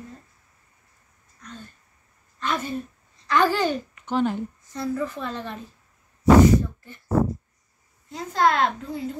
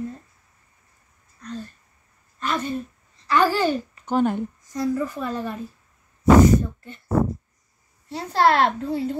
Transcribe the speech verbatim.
आगे आगे कौन आयल? सनरूफ वाला गाड़ी लोग के हैं साहब ढूंढ